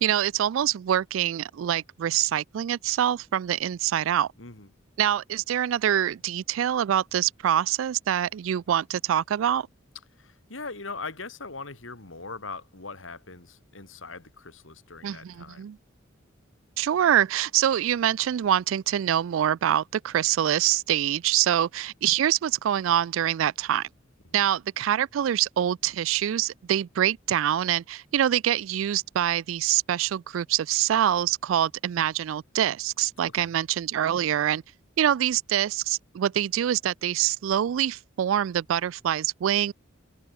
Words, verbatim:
You know, it's almost working like recycling itself from the inside out. hmm Now, is there another detail about this process that you want to talk about? Yeah, you know, I guess I want to hear more about what happens inside the chrysalis during that time. Mhm. Sure. So you mentioned wanting to know more about the chrysalis stage. So here's what's going on during that time. Now, the caterpillar's old tissues, they break down and, you know, they get used by these special groups of cells called imaginal discs, like I Okay. mentioned earlier. And, you know, these discs, what they do is that they slowly form the butterfly's wing